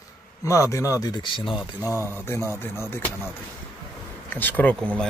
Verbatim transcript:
ناضي ناضي داكشي ناضي ناضي ناضي ناضي كناضي. كنشكركم الله